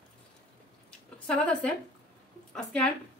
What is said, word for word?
সালাদ আছে আজকে আর